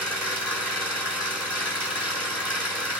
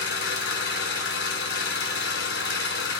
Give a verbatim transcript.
(no speech)